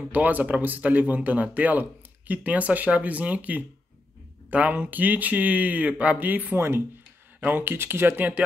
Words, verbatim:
ventosa para você estar tá levantando a tela, que tem essa chavezinha aqui, tá? Um kit abrir iPhone, é um kit que já tem até